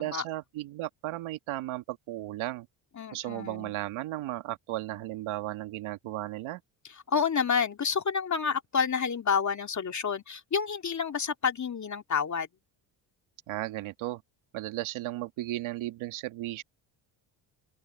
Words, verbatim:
Dahil Tama. sa feedback para maitama ang pagkukulang. Gusto mo bang Mm. malaman ng mga aktwal na halimbawa ng ginagawa nila? Oo naman, gusto ko ng mga aktwal na halimbawa ng solusyon, yung hindi lang basta paghingi ng tawad. Ah, ganito. Madalas silang magbigay ng libreng serbisyo